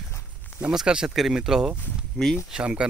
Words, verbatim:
नमस्कार शेतकरी मित्र हो, मी श्यामकांत